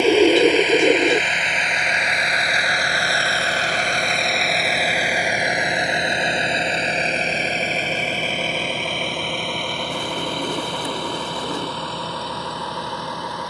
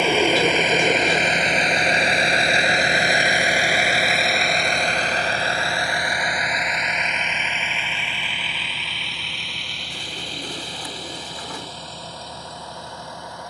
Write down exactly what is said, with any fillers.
(no speech)